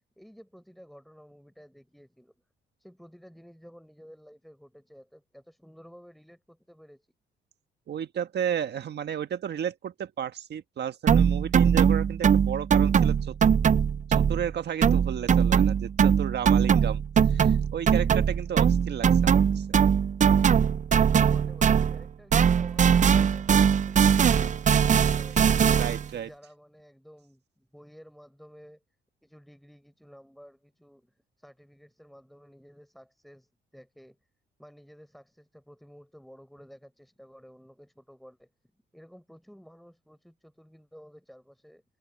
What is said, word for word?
এই যে প্রতিটা ঘটনা মুভিটায় দেখিয়েছিল, সেই প্রতিটা জিনিস যখন নিজেদের লাইফে ঘটেছে, এত এত সুন্দরভাবে রিলেট করতে পেরেছি। ওইটাতে মানে ওইটা তো রিলেট করতে পারছি, প্লাস ধরনের মুভিটা এনজয় করার কিন্তু একটা বড় কারণ ছিল চতুর। চতুরের কথা কিন্তু বললে চলবে না, যে চতুর রামালিঙ্গম, ওই ক্যারেক্টারটা কিন্তু অস্থির লাগছে আমার কাছে। মানে ওই ক্যারেক্টার যারা মানে একদম বইয়ের মাধ্যমে কিছু ডিগ্রি, কিছু নাম্বার, কিছু সার্টিফিকেটস এর মাধ্যমে নিজেদের সাকসেস দেখে, বা নিজেদের সাকসেসটা প্রতি মুহূর্তে বড় করে দেখার চেষ্টা করে, অন্যকে ছোট করে, এরকম প্রচুর মানুষ, প্রচুর চতুর কিন্তু আমাদের চারপাশে